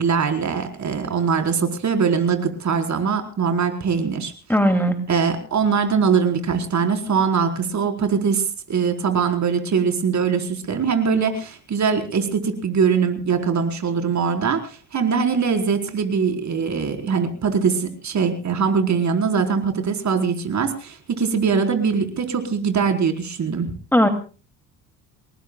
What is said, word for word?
peynirlerle e, onlar da satılıyor. Böyle nugget tarzı ama normal peynir. Aynen. E, onlardan alırım birkaç tane. Soğan halkası. O patates e, tabağını böyle çevresinde öyle süslerim. Hem böyle güzel estetik bir görünüm yakalamış olurum orada. Hem de hani lezzetli bir e, hani patates şey e, hamburgerin yanına zaten patates vazgeçilmez. İkisi bir arada birlikte çok iyi gider diye düşündüm. Aynen.